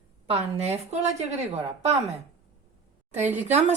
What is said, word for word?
Πανεύκολα και γρήγορα. Πάμε! Τα υλικά μας